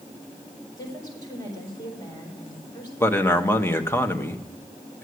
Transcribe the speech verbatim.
But in our money economy,